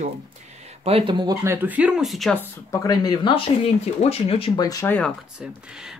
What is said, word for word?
Поэтому вот на эту фирму сейчас, по крайней мере в нашей ленте, очень-очень большая акция.